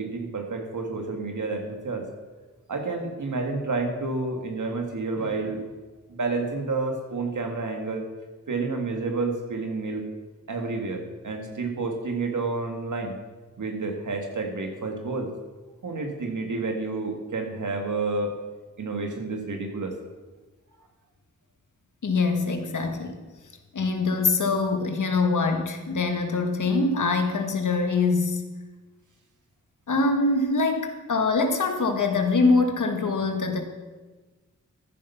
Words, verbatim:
Making perfect for social media enthusiasts. I can imagine trying to enjoy my cereal while balancing the spoon camera angle, feeling a miserable spilling milk everywhere, and still posting it online with the hashtag breakfast goals. Who needs dignity when you can have a innovation this ridiculous? Yes, exactly. And also, you know what? The another thing I consider is um like uh, let's not forget the remote control, the, the